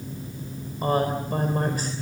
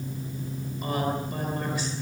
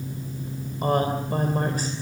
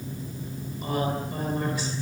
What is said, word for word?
uh, by Marx.